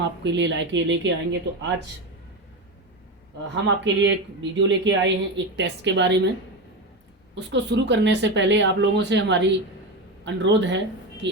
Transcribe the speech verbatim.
आपके लिए लाके लेके आएंगे। तो आज हम आपके लिए एक वीडियो लेके आए हैं एक टेस्ट के बारे में। उसको शुरू करने से पहले आप लोगों से हमारी अनुरोध है कि